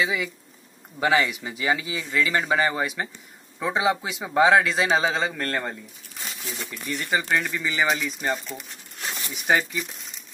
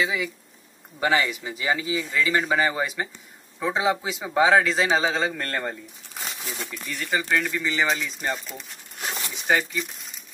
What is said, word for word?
तो एक बना है इसमें, यानी कि एक रेडीमेड बनाया हुआ है इसमें। टोटल आपको इसमें बारह डिज़ाइन अलग अलग मिलने वाली है। ये देखिए डिजिटल प्रिंट भी मिलने वाली है इसमें आपको, इस टाइप की